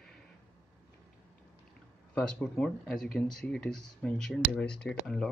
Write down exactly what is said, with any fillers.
Passport mode, as you can see, it is mentioned device state unlocked.